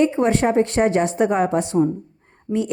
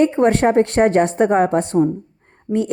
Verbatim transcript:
एक वर्षापेक्षा जास्त काळापासून मी